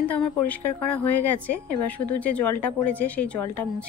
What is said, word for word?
কিন্তু আমার পরিষ্কার করা হয়ে গেছে। এবার শুধু যে জলটা পড়েছে সেই জলটা মুছে